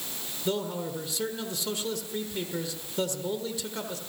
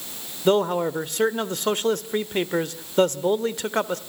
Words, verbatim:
Though, however, certain of the socialist free papers thus boldly took up a